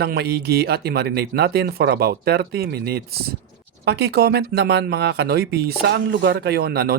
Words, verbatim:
ng maigi at i-marinate natin for about thirty minutes. Paki-comment naman mga Kanoypi saang lugar kayo nanonood